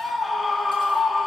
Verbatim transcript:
(no speech)